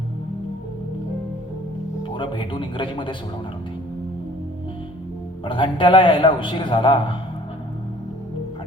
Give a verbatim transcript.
पोरं भेटून इंग्रजीमध्ये सोडवणार होती, पण घंट्याला यायला उशीर झाला